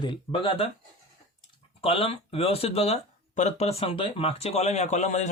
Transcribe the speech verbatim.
बघा आता कॉलम व्यवस्थित बघा, परत परत सांगतोय, मागचे कॉलम या कॉलम मध्ये